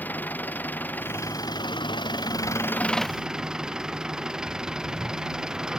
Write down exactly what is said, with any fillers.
(no speech)